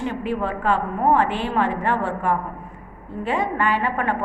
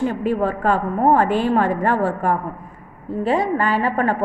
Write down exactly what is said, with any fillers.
எப்படி ஒர்க் ஆகுமோ அதே மாதிரி தான் ஒர்க் ஆகும். இங்கே நான் என்ன பண்ண